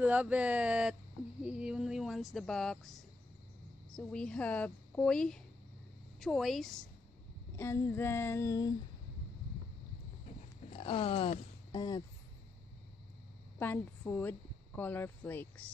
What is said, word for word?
Love it. He only wants the box. So we have Koi Choice, and then uh, uh, Pand Food Color Flakes.